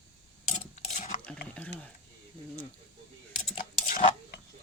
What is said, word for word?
อร่อยอร่อย